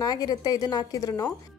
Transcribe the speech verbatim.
ಚೆನ್ನಾಗಿರುತ್ತೆ ಇದನ್ನ ಹಾಕಿದ್ರು.